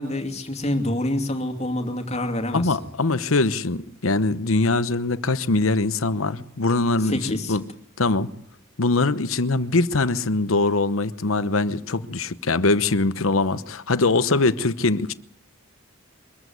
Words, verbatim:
de hiç kimsenin doğru insan olup olmadığına karar Ama veremezsin. ama şöyle düşün. Yani dünya üzerinde kaç milyar insan var? Bunların için Sekiz. bu tamam. Bunların içinden bir tanesinin doğru olma ihtimali bence çok düşük. Yani böyle bir şey mümkün olamaz. Hadi olsa bile Türkiye'nin